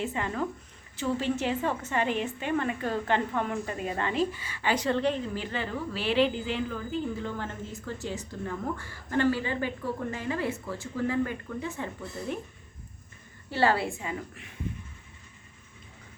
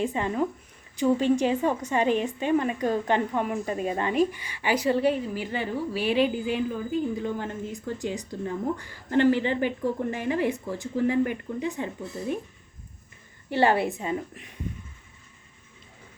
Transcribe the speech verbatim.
వేసాను, చూపించేసి ఒకసారి వేస్తే మనకు కన్ఫామ్ ఉంటుంది కదా అని. యాక్చువల్గా ఇది మిర్రరు వేరే డిజైన్లోది ఇందులో మనం తీసుకొచ్చి వేస్తున్నాము. మనం మిర్రర్ పెట్టుకోకుండా అయినా వేసుకోవచ్చు, కుందన్ పెట్టుకుంటే సరిపోతుంది. ఇలా వేసాను.